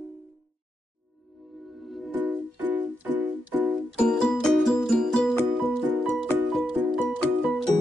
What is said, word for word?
(no speech)